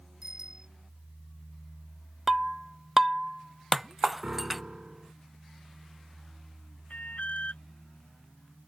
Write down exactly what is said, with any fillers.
(no speech)